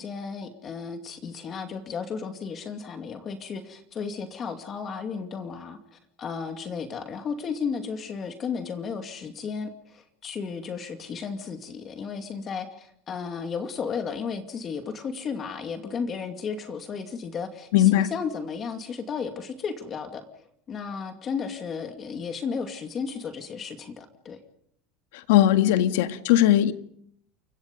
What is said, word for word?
些呃以前啊就比较注重自己身材嘛，也会去做一些跳操啊、运动啊，呃之类的。然后最近呢，就是根本就没有时间去就是提升自己，因为现在嗯、呃也无所谓了，因为自己也不出去嘛，也不跟别人接触，所以自己的形明白。象怎么样，其实倒也不是最主要的。那真的是也也是没有时间去做这些事情的，对。哦，理解理解，就是